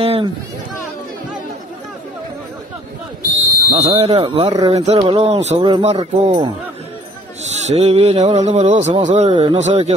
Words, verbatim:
Vamos a ver, va a reventar el balón sobre el marco. Se viene ahora el número doce, vamos a ver, no sabe qué